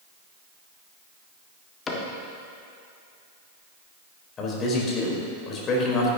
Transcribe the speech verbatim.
I was busy too. I was breaking off